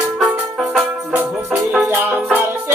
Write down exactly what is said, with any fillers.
নবী আমার